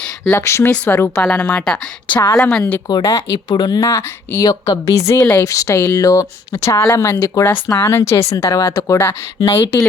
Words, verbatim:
లక్ష్మీ స్వరూపాలు అన్నమాట. చాలామంది కూడా ఇప్పుడున్న ఈ యొక్క బిజీ లైఫ్ స్టైల్లో చాలామంది కూడా స్నానం చేసిన తర్వాత కూడా నైటీలు